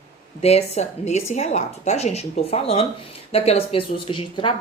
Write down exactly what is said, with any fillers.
dessa, nesse relato, tá, gente? Não tô falando daquelas pessoas que a gente trabalha